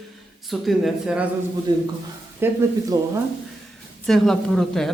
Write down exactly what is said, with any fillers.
сутини, це разом з будинком. Тепла підлога, цегла Поротек.